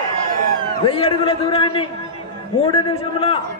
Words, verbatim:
వెయ్యి అడుగుల దూరాన్ని మూడు నిమిషముల